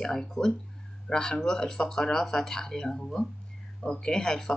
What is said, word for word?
ايكون. راح نروح الفقرة فاتحة عليها هو. اوكي هاي الفقرة